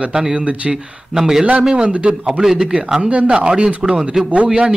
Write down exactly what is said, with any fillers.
தான் இருந்துச்சு. நம்ம எல்லாருமே வந்துட்டு அவ்வளோ எதுக்கு அங்கேருந்து ஆடியன்ஸ் கூட வந்துட்டு ஓவியா